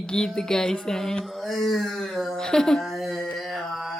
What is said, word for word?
ગીત ગાય છે.